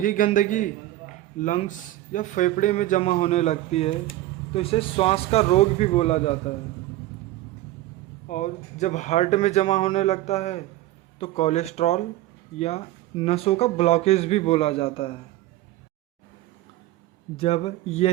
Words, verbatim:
ये गंदगी लंग्स या फेफड़े में जमा होने लगती है तो इसे श्वास का रोग भी बोला जाता है। और जब हार्ट में जमा होने लगता है तो कोलेस्ट्रॉल या नसों का ब्लॉकेज भी बोला जाता है। जब यह